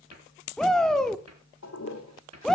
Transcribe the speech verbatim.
Woo!